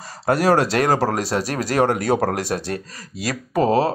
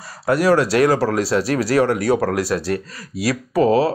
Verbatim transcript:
ரஜினியோட ஜெயிலர் படம் ரிலீஸ் ஆச்சு, விஜயோட லியோ படம் ரிலீஸ் ஆச்சு. இப்போது